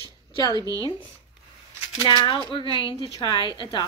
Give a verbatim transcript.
jelly beans. Now we're going to try a Doctor